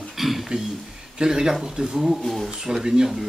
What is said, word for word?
pays. Quel regard portez-vous sur l'avenir de